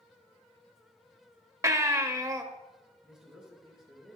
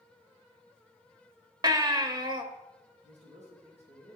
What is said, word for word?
Bist du lustig?